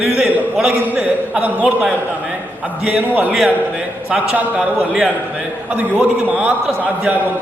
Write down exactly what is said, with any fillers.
ತಿಳಿದೇ ಇಲ್ಲ, ಒಳಗಿಂದಲೇ ಅದನ್ನು ನೋಡ್ತಾ ಇರ್ತಾನೆ. ಅಧ್ಯಯನವೂ ಅಲ್ಲೇ ಆಗ್ತದೆ, ಸಾಕ್ಷಾತ್ಕಾರವೂ ಅಲ್ಲೇ ಆಗ್ತದೆ. ಅದು ಯೋಗಿಗೆ ಮಾತ್ರ ಸಾಧ್ಯ ಆಗುವಂಥ